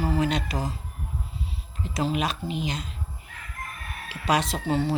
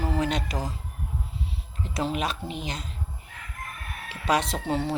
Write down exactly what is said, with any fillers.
mo muna to, itong lock niya, ipasok mo muna